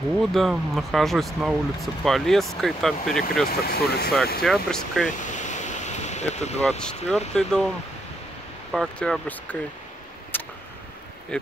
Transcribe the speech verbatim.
года. Нахожусь на улице Полесской, там перекресток с улицей Октябрьской. Это двадцать четвёртый дом по Октябрьской.